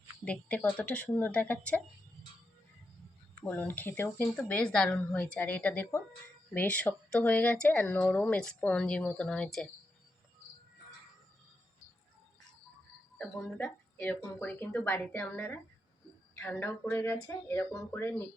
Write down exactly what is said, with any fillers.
দেখতে কতটা সুন্দর দেখাচ্ছে বলুন, খেতেও কিন্তু বেশ দারুণ হয়েছে। আর এটা দেখুন বেশ শক্ত হয়ে গেছে আর নরম স্পঞ্জি মতন হয়েছে। তো বন্ধুরা এরকম করে কিন্তু বাড়িতে আপনারা, ঠান্ডাও পড়ে গেছে, এরকম করে